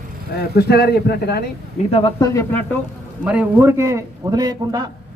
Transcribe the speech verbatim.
కృష్ణ గారు చెప్పినట్టు కానీ మిగతా వక్తలు చెప్పినట్టు మరి ఊరికే వదిలేయకుండా